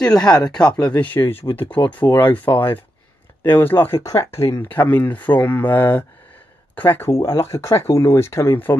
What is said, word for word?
still had a couple of issues with the Quad four oh five. There was like a crackling coming from uh, crackle, like a crackle noise coming from